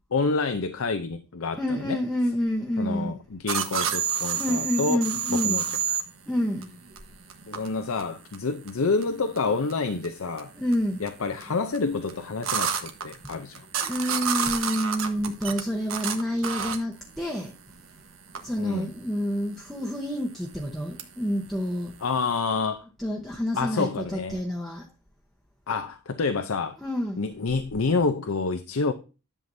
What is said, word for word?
オンラインで会議があったのね。その銀行とスポンサーと僕の家が。うん、そんなさ、ズ、ズームとかオンラインでさ、うん、やっぱり話せることと話せないことってあるじゃん。うーんとそれは内容じゃなくて、その、うん、雰囲気ってこと？うんと、あと話せないことっていうのは、あ、例えばさ、うん、にににおくをいちおく